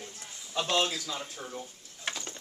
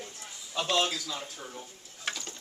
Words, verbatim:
A bug is not a turtle.